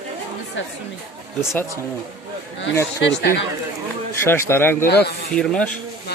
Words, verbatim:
दुई सात छ यिनीहरू छुर्पी सस्ता राख्दो र फिरमास